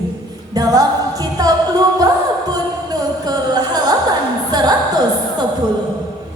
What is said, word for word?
dalam kitab Lubabun Nukul halaman seratus sepuluh.